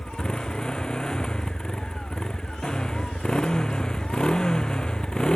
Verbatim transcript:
(no speech)